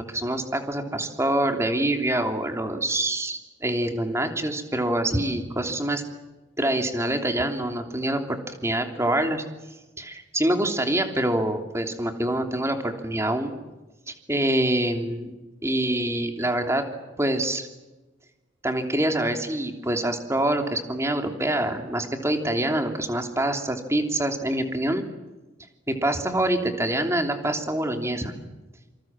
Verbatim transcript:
que son los tacos al pastor, de birria o los, eh, los nachos, pero así, cosas más tradicionales de allá, no, no he tenido la oportunidad de probarlas. Sí me gustaría, pero pues como te digo, no tengo la oportunidad aún. Eh, y la verdad, pues también quería saber si pues has probado lo que es comida europea, más que todo italiana, lo que son las pastas, pizzas. En mi opinión, mi pasta favorita italiana es la pasta boloñesa.